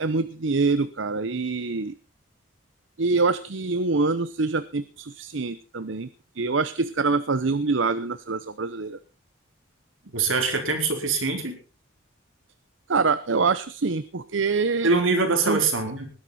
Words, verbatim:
É muito dinheiro, cara, e, e eu acho que um ano seja tempo suficiente também, porque eu acho que esse cara vai fazer um milagre na seleção brasileira. Você acha que é tempo suficiente? Cara, eu acho sim, porque... Pelo nível da seleção, né?